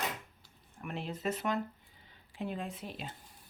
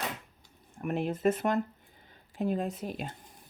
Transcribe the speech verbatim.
I'm going to use this one. Can you guys see it? Yeah.